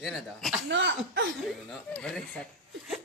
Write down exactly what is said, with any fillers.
ಏನದ? No. No. ಬರ್ರಿ sir.